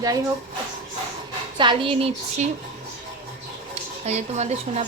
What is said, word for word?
যাই হোক চালিয়ে নিচ্ছি। এই যে তোমাদের শোনা